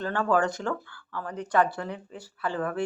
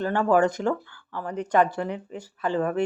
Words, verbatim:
ছিল না, বড় ছিল। আমাদের চারজনের বেশ ভালোভাবেই